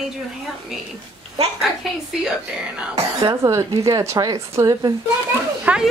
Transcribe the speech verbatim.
I need you to help me. I can't see up there and all. That's a, you got track slipping. How you